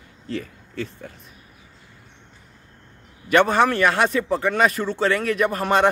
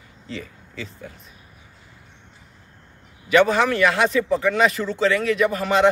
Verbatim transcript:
ये इस तरह से। जब हम यहाँ से पकड़ना शुरू करेंगे, जब हमारा